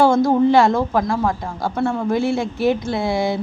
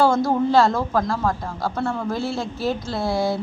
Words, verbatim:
வந்து உள்ளே அலோவ் பண்ண மாட்டாங்க. அப்போ நம்ம வெளியில் கேட்டில்